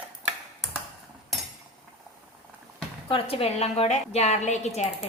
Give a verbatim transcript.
കുറച്ച് വെള്ളം കൂടെ ജാറിലേക്ക് ചേർത്ത്